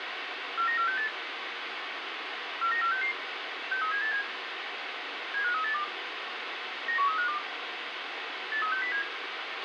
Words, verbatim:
(no speech)